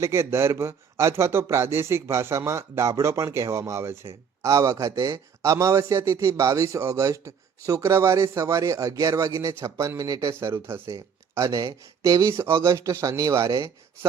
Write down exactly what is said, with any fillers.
એટલે કે દર્ભ અથવા તો પ્રાદેશિક ભાષામાં દાભડો પણ કહેવામાં આવે છે. આ વખતે અમાવસ્યા તિથિ બાવીસ ઓગસ્ટ શુક્રવારે સવારે અગિયાર વાગીને છપ્પન મિનિટે શરૂ થશે અને ત્રેવીસ ઓગસ્ટ શનિવારે